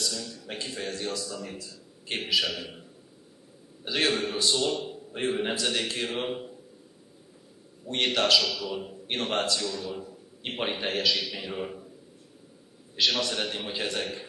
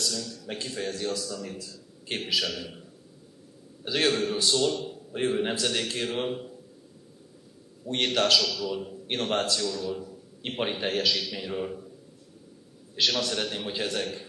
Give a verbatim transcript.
meg kifejezi azt, amit képviselünk. Ez a jövőről szól, a jövő nemzedékéről, újításokról, innovációról, ipari teljesítményről. És én azt szeretném, hogyha ezek